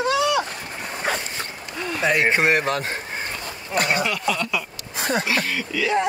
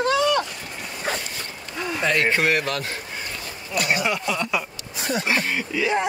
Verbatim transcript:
Hey, come here, man. Yeah.